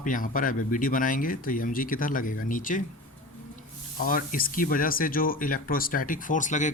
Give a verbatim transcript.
यहाँ पर अब बी डी बनाएंगे तो एम जी किधर लगेगा, नीचे, और इसकी वजह से जो इलेक्ट्रोस्टैटिक फोर्स लगेगा